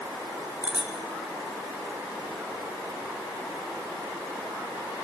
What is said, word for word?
(no speech)